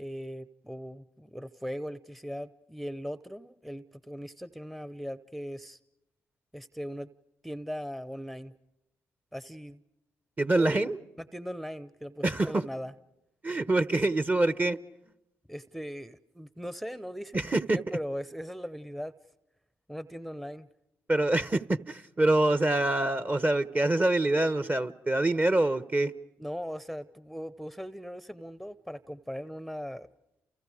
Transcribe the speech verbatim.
eh, o fuego, electricidad, y el otro, el protagonista, tiene una habilidad que es este, una tienda online. Así, ¿Tienda online? eh, una tienda online que la puedes hacer de la nada. ¿Por qué? ¿Y eso por qué? Este, no sé, no dice por qué, pero es, esa es la habilidad. Una tienda online. Pero, pero, o sea, o sea, ¿qué hace esa habilidad? O sea, ¿te da dinero o qué? No, o sea, tú pu- puedes usar el dinero de ese mundo para comprar en una